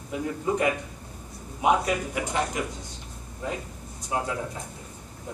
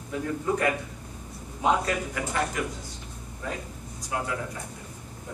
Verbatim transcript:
when you look at market attractiveness, right? It's not that attractive.